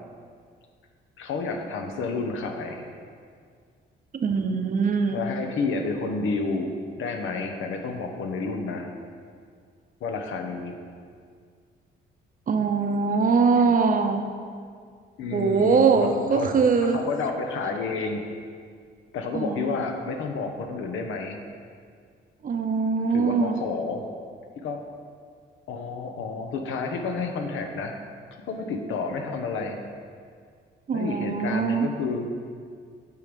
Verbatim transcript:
เขาอยากทำเสื้อรุ่นขายแล้วให้พี่เป็นคนดีลได้ไหมแต่ไม่ต้องบอกคนในรุ่นนะว่าราคานี้อ๋อโอ้ก็คือเขาก็จะเอาไปขายเองแต่เขาก็บอกพี่ว่าไม่ต้องบอกคนอื่นได้ไหมถือว่าเขาขอพี่ก็อ๋ออ๋อสุดท้ายพี่ก็ให้คอนแทคนะก็ไม่ติดต่อไม่ทำอะไรแล้วอีกเหตุการณ์นึงก็คือ